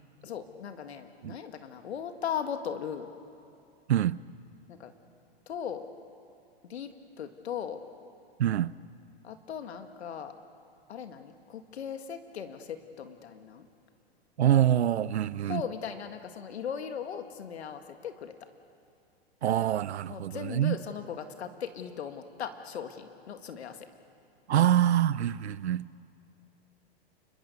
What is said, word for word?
そうなんかね、何やったかな、ウォーターボトル、うん、なんかとリップと、うん、あとなんかあれ何固形石鹸のセットみたいな、あ、うんうん、こうみたいな、なんかそのいろいろを詰め合わせてくれた。ああ、なるほどね。全部その子が使っていいと思った商品の詰め合わせ。ああ、うんうんうん。